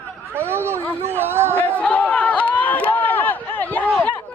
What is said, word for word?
서영호 일로 와.